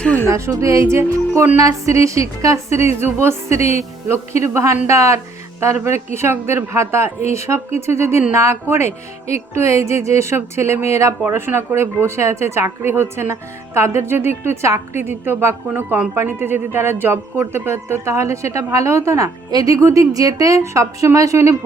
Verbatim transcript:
না, শুধু এই যে কন্যাশ্রী, শিক্ষাশ্রী, যুবশ্রী, লক্ষ্মীর ভাণ্ডার, তারপরে কৃষকদের ভাতা, এই সব কিছু যদি না করে একটু এই যে যেসব ছেলেমেয়েরা পড়াশোনা করে বসে আছে, চাকরি হচ্ছে না, তাদের যদি একটু চাকরি দিত বা কোনো কোম্পানিতে যদি তারা জব করতে পারতো তাহলে সেটা ভালো হতো না? এদিক ওদিক যেতে সবসময় শুনি